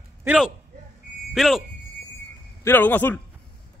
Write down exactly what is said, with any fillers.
Tíralo. Tíralo. Tíralo, un azul.